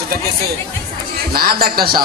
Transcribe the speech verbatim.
না ডাক্তার সাহেব